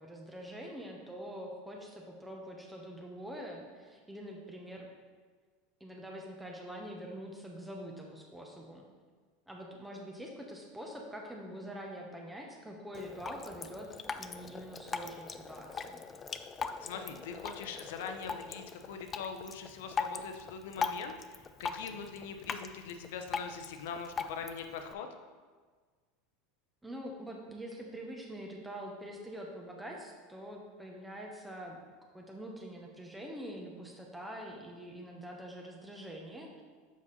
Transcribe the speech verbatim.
раздражение, то хочется попробовать что-то другое. Или, например, иногда возникает желание вернуться к забытому способу. А вот, может быть, есть какой-то способ, как я могу заранее понять, какой ритуал подойдет именно в сложной ситуации? Смотри, ты хочешь заранее определить, какой ритуал лучше всего сработает в трудный момент? Какие внутренние признаки для тебя становятся сигналом, что пора менять подход? Ну, вот если привычный ритуал перестает помогать, то появляется какое-то внутреннее напряжение или пустота, или иногда даже раздражение.